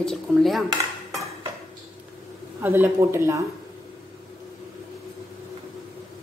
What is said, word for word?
வச்சுருக்கோம் இல்லையா, அதில் போட்டுடலாம்.